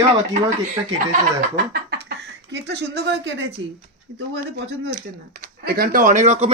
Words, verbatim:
বাবা কিভাবে কেকটা কেটেছে দেখো, কেকটা সুন্দর করে কেটেছি, তবু ওদের পছন্দ হচ্ছে না। এখানটা অনেক রকমের